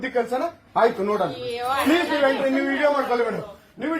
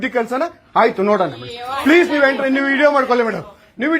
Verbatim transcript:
ಕೆಲಸನ ಆಯ್ತು ನೋಡೋಣ. ಪ್ಲೀಸ್ ನೀವು ನೀವು ವಿಡಿಯೋ ಮಾಡ್ಕೊಳ್ಳಿ ಮೇಡಮ್. ನೀವು